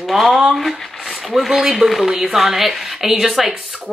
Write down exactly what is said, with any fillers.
long squiggly booglies on it, and you just like squirt